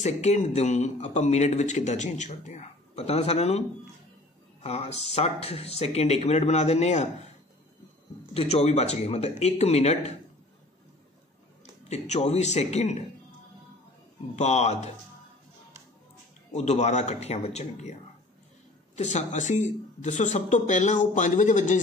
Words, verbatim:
Second ਨੂੰ ਆਪਾਂ minute ਵਿੱਚ ਕਿੱਦਾਂ ਚੇਂਜ ਕਰਦੇ ਹਾਂ ਪਤਾ ਨਾ ਸਾਰਿਆਂ ਨੂੰ। हाँ साठ सेकेंड एक मिनट बना देने तो चौबीस बच गए, मतलब एक मिनट तो चौबीस सेकेंड बाद वो दोबारा इकट्ठियां बजणगियां। तो असी दसो सब तो पहला वो पाँच बजे वजन